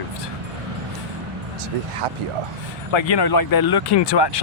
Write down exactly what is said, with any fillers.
To be happier. Like, you know, like they're looking to actually